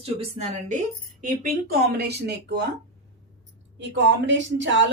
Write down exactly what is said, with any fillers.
చూపిస్తున్నానండి. ఈ pink combination ఎక్కువ, ఈ కాంబినేషన్ చాలా